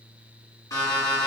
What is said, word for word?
(no speech)